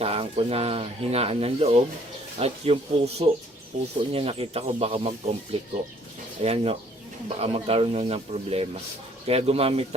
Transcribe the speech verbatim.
Saan ko na hinaan ng loob. At yung puso, puso niya nakita ko baka mag-complicate ko. Ayan no, baka magkaroon na ng problema. Kaya gumamit